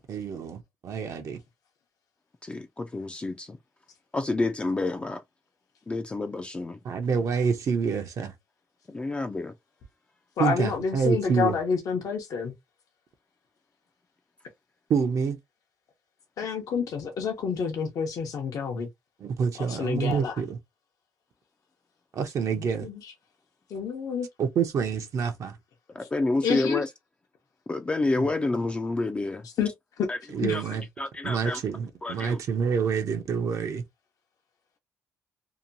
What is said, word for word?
Ayo, why are they? To what you suit. Also dating bear about dating bear soon. I bet why is serious, sir. Yeah, bear. But have you not been seeing the girl that he's been posting? Who, me? Um, Kunta. Is that Kunta's been posting some girl with Austin again? Austin again. Opus way is snapper. I bet you see a wet. But Benny, a wedding, I'm some baby. Yeah, my my team, my team, my wedding. Don't worry.